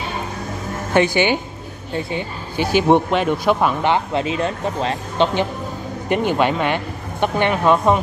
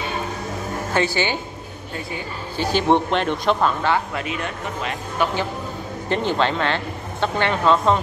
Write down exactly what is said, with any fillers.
Thi sẽ Thi sẽ sẽ, sẽ vượt qua được số phận đó và đi đến kết quả tốt nhất. Chính như vậy mà tất năng họ hơn